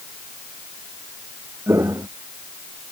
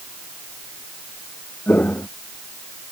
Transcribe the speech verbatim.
(no speech)